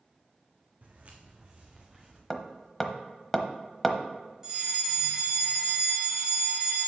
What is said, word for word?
(no speech)